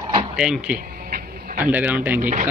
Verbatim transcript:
टैंकी, अंडरग्राउंड टैंकी।